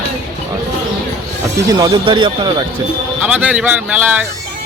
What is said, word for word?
আর কি কি নজরদারি আপনারা রাখছেন? আমাদের এবার মেলায়